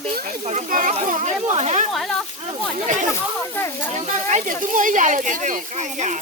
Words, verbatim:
cái gì cũng mới giờ là